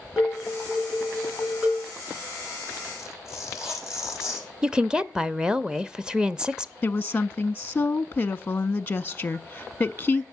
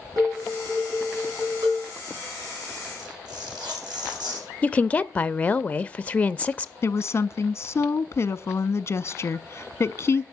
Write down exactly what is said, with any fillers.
You can get by railway for three and six. There was something so pitiful in the gesture that Keith